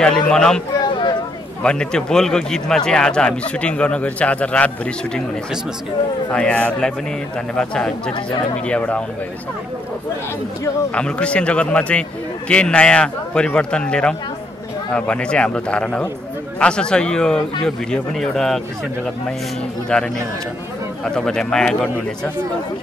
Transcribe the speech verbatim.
खुसियाली मनाऊँ भन्ने त्यो बोलको गीतमा चाहिँ आज हामी सुटिङ गर्न गएर चाहिँ आज रातभरि सुटिङ हुनेछ। क्रिसमस गीत यहाँहरूलाई पनि धन्यवाद छ जतिजना मिडियाबाट आउनुभएको छ। हाम्रो क्रिस्चियन जगतमा चाहिँ केही नयाँ परिवर्तन लिएर भन्ने चाहिँ हाम्रो धारणा हो। आशा छ यो यो भिडियो पनि एउटा क्रिस्चियन जगतमै उदाहरणीय हुन्छ, तपाईँहरूले माया गर्नुहुनेछ।